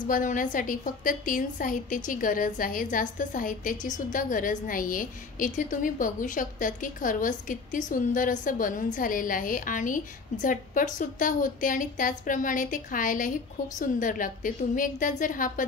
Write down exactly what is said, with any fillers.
बनवण्यासाठी फक्त तीन साहित्याची गरज आहे, जास्त साहित्याची सुद्धा गरज नाहीये। इथे तुम्ही बघू शकतात की खरवस किती सुंदर असं बनून झालेलं आहे आणि झटपट सुद्धा होते आणि त्याचप्रमाणे ते खायलाही खूप सुंदर लागते। तुम्ही एकदा जर हा